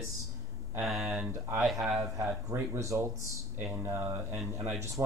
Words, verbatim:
And I have had great results, in, uh, and, and I just want